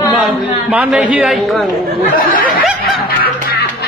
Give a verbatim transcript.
Mà anh đi khi đây